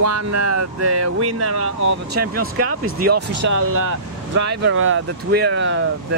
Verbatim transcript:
One, uh, the winner of the Champions Cup is the official uh, driver uh, that we're uh, the